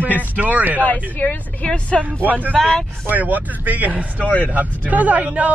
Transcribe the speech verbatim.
historian. Guys, here's here's some fun facts. Wait, what does being a historian have to do with? Because I know